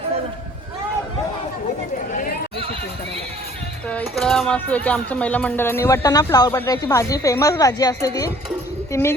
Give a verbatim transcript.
तर इकडं मस्त की आमच्या महिला मंडळाने वाटाणा फ्लावर बटाट्याची भाजी फेमस भाजी असते ती ती मी